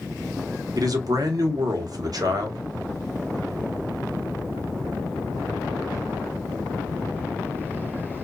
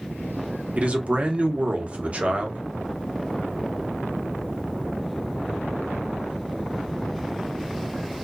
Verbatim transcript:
It is a brand new world for the child.